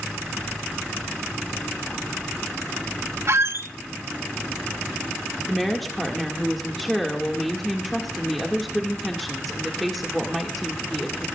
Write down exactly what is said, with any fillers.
The marriage partner who is mature will maintain trust in the other's good intentions in the face of what might seem to be a